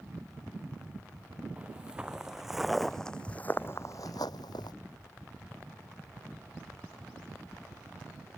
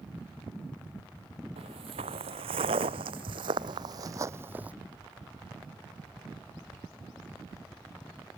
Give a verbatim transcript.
(no speech)